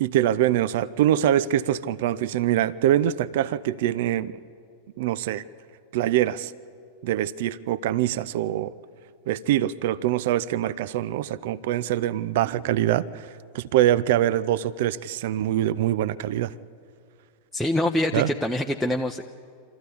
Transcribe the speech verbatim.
y te las venden. O sea, tú no sabes qué estás comprando. Te dicen, mira, te vendo esta caja que tiene, no sé, playeras de vestir o camisas o vestidos, pero tú no sabes qué marcas son, ¿no? O sea, como pueden ser de baja calidad, pues puede haber que haber dos o tres que sean muy, de muy buena calidad. Sí, no, fíjate ¿verdad? Que también aquí tenemos